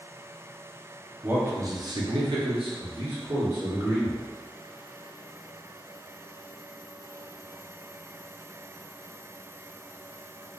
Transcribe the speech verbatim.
What is the significance of these points of agreement?